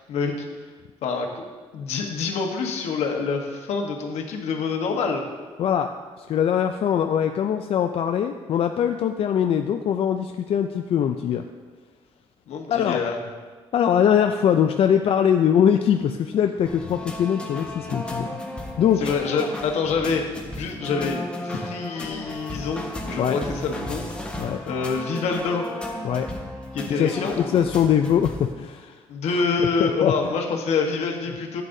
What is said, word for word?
Mec, enfin, dis- dis-moi plus sur la, la fin de ton équipe de mono normal. Voilà, parce que la dernière fois, on, a- on avait commencé à en parler, mais on n'a pas eu le temps de terminer, donc on va en discuter un petit peu, mon petit gars. Mon petit Alors, gars. alors la dernière fois, donc je t'avais parlé de mon équipe, parce qu'au final, t'as que trois Pokémon sur les six, mon petit gars. Donc, C'est vrai, j'a- attends, j'avais juste, j'avais Frison, je Ouais. crois que c'est ça le nom. ouais, Euh, Vivaldo, ouais. qui est Donc ça, terrifiant. donc ça sont des veaux. De... oh, moi je pensais à Vivaldi plutôt.